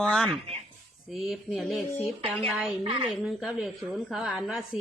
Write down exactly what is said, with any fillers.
พร้อมสิบเนี่ยเลขสิบจำไว้มีเลขหนึ่งกับเลขศูนย์เขาอ่านว่าสิ